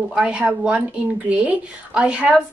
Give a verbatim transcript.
I have one in grey. I have